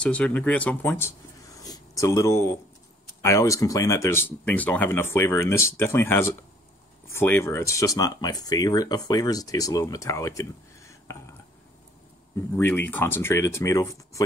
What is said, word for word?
to a certain degree at some points. It's a little... I always complain that there's things don't have enough flavor, and this definitely has flavor. It's just not my favorite of flavors. It tastes a little metallic and uh, really concentrated tomato flavor.